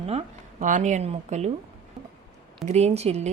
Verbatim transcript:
onion ముక్కలు, green chilli,